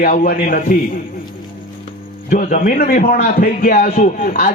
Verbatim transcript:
આવવાની નથી. જો જમીન વિહોણા થઈ ગયા હશું